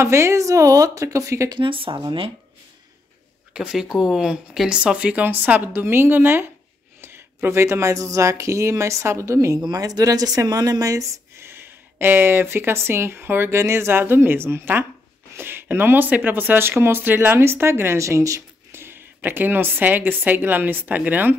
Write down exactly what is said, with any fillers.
Uma vez ou outra que eu fico aqui na sala, né? Porque eu fico... Porque eles só ficam sábado e domingo, né? Aproveita mais usar aqui, mais sábado e domingo. Mas durante a semana é mais... É, fica assim, organizado mesmo, tá? Eu não mostrei pra vocês, acho que eu mostrei lá no Instagram, gente. Pra quem não segue, segue lá no Instagram,